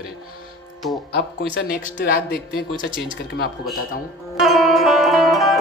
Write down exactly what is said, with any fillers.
करें। तो अब कोई सा नेक्स्ट राग देखते हैं, कोई सा चेंज करके मैं आपको बताता हूँ।